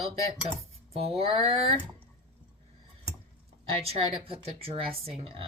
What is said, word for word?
A little bit before I try to put the dressing